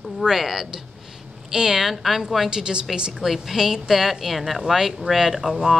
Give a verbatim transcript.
red. And I'm going to just basically paint that in, that light red along